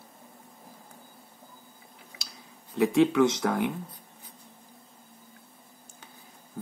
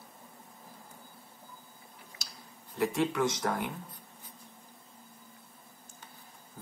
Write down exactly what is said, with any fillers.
ל-t פלוס שתיים,